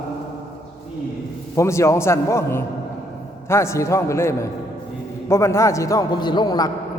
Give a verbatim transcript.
ผมสิเอาของสั่นบ่หึท่าสีทองไปเลยไหมบ่บรรท่าสีทองผมสิลงหลัก